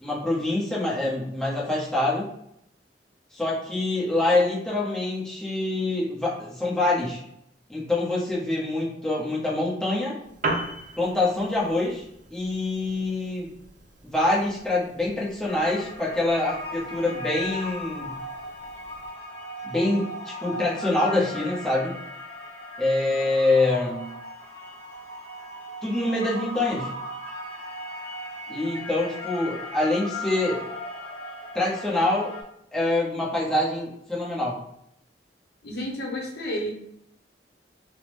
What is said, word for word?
uma província mais afastada, só que lá é literalmente, são vales. Então você vê muito, muita montanha, plantação de arroz e vales bem tradicionais, com aquela arquitetura bem, bem tipo, tradicional da China, sabe? É... Tudo no meio das montanhas. E, então, tipo, além de ser tradicional, é uma paisagem fenomenal. Gente, eu gostei.